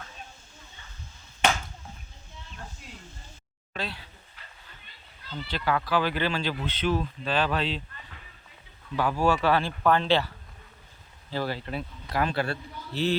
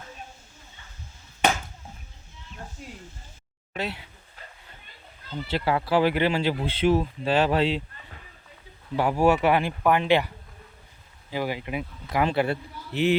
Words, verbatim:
आमचे काका वगैरे म्हणजे भुशू, दयाभाई, बाबू काका आणि पांड्या हे बघा इकडे काम करतात. ही